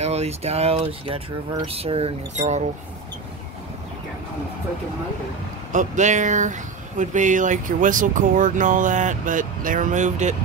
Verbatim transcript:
All these dials, you got your reverser and your throttle. Got on the freaking motor. Up there would be like your whistle cord and all that, but they removed it.